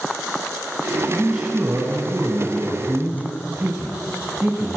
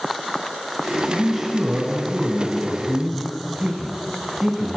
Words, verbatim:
Each year, a tournament or two taking, taking